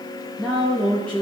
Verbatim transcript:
Now, Lord Jesus.